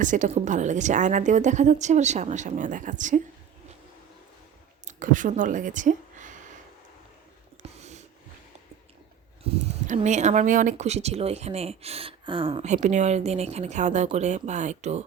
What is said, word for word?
সেটা খুব ভালো লেগেছে। আয়না দিয়েও দেখা যাচ্ছে, আবার সামনাসামনিও দেখাচ্ছে, খুব সুন্দর লেগেছে। আর মেয়ে আমার মেয়ে অনেক খুশি ছিল এখানে হ্যাপি নিউ ইয়ারের দিন এখানে খাওয়া দাওয়া করে বা একটু